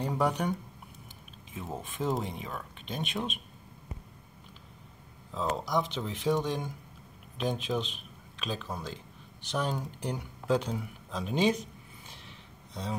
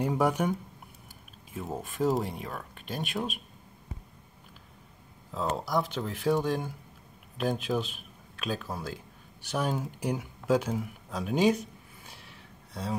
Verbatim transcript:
name button. You will fill in your credentials. Oh, after we filled in credentials, click on the sign in button underneath. And